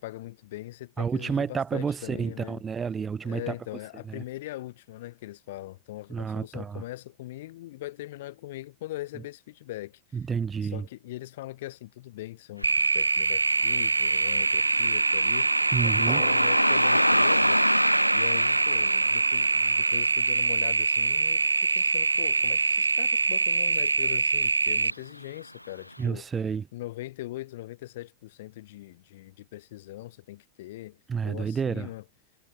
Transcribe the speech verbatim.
paga muito bem e você A tem que última exigir etapa é bastante você, também, então, né? né, Ali, a última É, etapa é então, é você, a né? primeira e a última, né, que eles falam. Então, a, a Ah, solução tá. começa comigo e vai terminar comigo quando eu receber esse feedback. Só Entendi. que, e eles falam que assim, tudo bem que isso é um feedback negativo, um outro aqui, outro ali, só que eles têm as Uhum. métricas da empresa, e aí, pô, depois, depois eu fui dando uma olhada assim e fiquei pensando, pô, como é que esses caras botam umas métricas assim? Porque é muita exigência, cara. Eu Tipo, sei. noventa e oito, noventa e sete por cento de, de, de precisão você tem que ter, É ou doideira. acima.